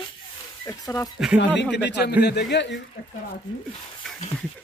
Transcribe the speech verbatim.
extra के नीचे मुझे देंगे एक्स्ट्रा